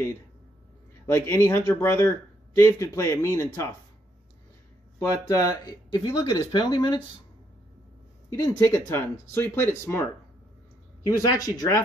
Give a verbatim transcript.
Like any Hunter brother, Dave could play it mean and tough. But uh, if you look at his penalty minutes, he didn't take a ton, so he played it smart. He was actually drafted